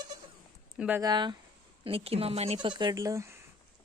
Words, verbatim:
बघा निक्की मामाने पकडलं.